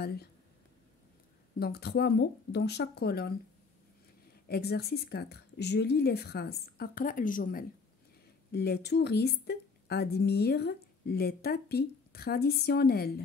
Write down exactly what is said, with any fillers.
Donc, trois mots dans chaque colonne. Exercice quatre. Je lis les phrases. أقرأ الجمل. Les touristes admirent les tapis traditionnels.